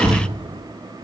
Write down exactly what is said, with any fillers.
(no speech)